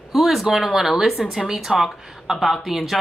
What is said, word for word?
Who is going to want to listen to me talk about the injustice